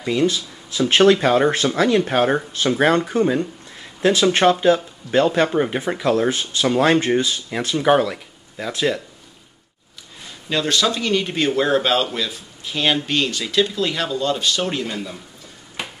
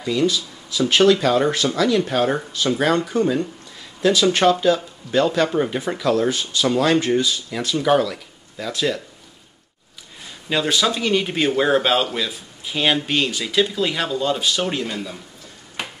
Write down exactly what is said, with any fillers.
beans, some chili powder, some onion powder, some ground cumin, then some chopped up bell pepper of different colors, some lime juice, and some garlic. That's it. Now there's something you need to be aware about with canned beans. They typically have a lot of sodium in them.